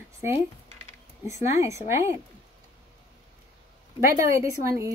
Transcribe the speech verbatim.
See? It's nice, right? By the way, this one is